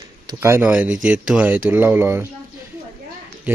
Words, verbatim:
Tụi cái này thì chết tuổi tụi lâu rồi.